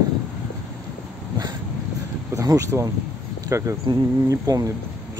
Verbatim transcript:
Потому что он, как это, не помнит